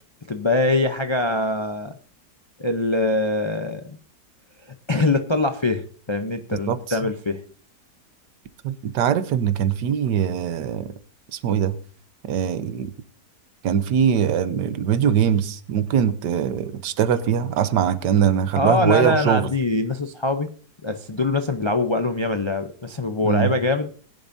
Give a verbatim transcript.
تبقى هي حاجة اللي, اللي تطلع فيها، فاهمني؟ انت اللي بالظبط. تعمل فيها. انت عارف ان كان في آه، اسمه ايه ده، آه، كان في آه، الفيديو جيمز ممكن ت- تشتغل فيها. اسمع عن كان انا خلوها اه لا هواية لا، انا وشغل. عندي ناس اصحابي بس دول مثلا بيلعبوا بقالهم ياما اللعب، مثلا بيبقوا لعيبه امم. جامد.